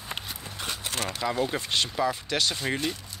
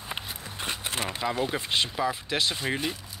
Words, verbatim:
Nou, dan gaan we ook eventjes een paar vertesten van jullie.